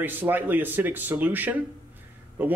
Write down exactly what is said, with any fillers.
very slightly acidic solution.